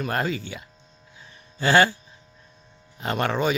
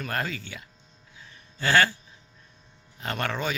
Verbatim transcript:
આવી ગયા હે અમારા રોજ